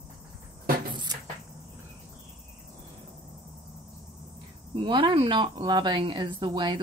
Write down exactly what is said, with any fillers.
What I'm not loving is the way the